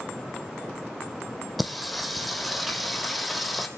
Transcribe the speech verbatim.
(no speech)